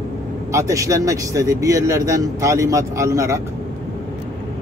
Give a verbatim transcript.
ateşlenmek istedi bir yerlerden talimat alınarak.